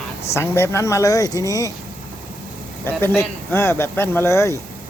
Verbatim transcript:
สั่งแบบนั้นมาเลยทีนี้แบบเป็นเด็กเออแบบแป้นมาเลย